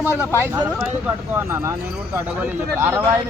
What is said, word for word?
పైసలు పట్టుకోవన్నా నేను కూడా అడగలేదు అరవై